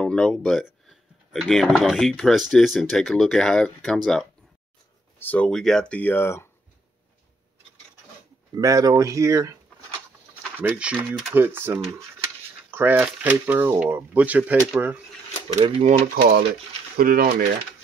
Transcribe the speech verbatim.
I don't know, but again, we're going to heat press this and take a look at how it comes out. So we got the uh, mat on here. Make sure you put some craft paper or butcher paper, whatever you want to call it. Put it on there.